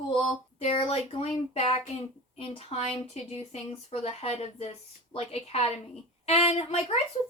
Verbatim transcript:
school. They're like going back in, in time to do things for the head of this like academy. And my gripes with